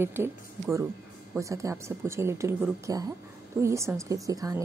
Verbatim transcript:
little गुरु, हो सके आपसे पूछे लिटिल गुरु क्या है, तो ये संस्कृत सिखाने